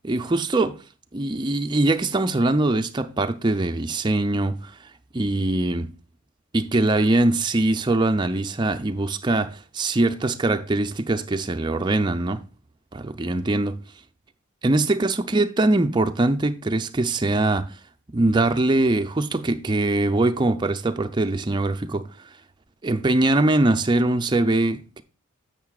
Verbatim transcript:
Y justo, y, y ya que estamos hablando de esta parte de diseño y, y que la I A en sí solo analiza y busca ciertas características que se le ordenan, ¿no? Para lo que yo entiendo. En este caso, ¿qué tan importante crees que sea darle, justo que, que voy como para esta parte del diseño gráfico, empeñarme en hacer un C V